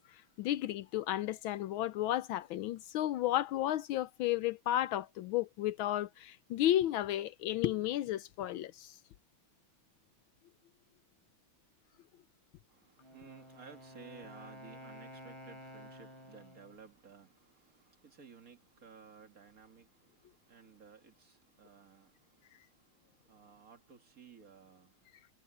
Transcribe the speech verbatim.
degree to understand what was happening. So, what was your favorite part of the book without giving away any major spoilers? Mm, I would say uh, the unexpected friendship that developed. Uh, it's a unique uh, dynamic, and uh, it's uh, uh, hard to see. Uh,